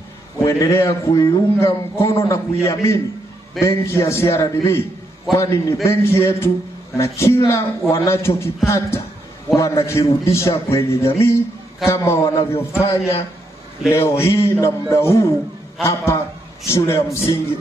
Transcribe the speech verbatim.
kuendelea kuiunga mkono na kuiamini benki ya C R D B, kwani ni benki yetu na kila wanachokipata wanakirudisha kwenye jamii kama wanavyofanya leo hii na muda huu hapa shule ya msingi